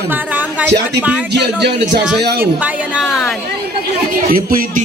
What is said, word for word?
Si Ate Virgie andyan, nagsasayaw. Yan po yung